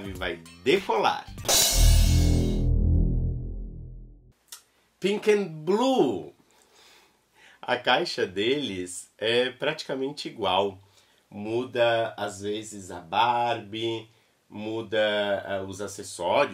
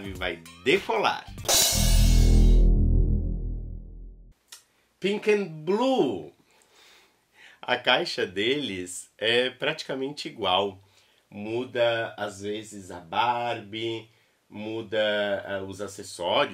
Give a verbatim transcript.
vai decolar. Pink and Blue. A caixa deles é praticamente igual. Muda às vezes a Barbie, muda uh, os acessórios.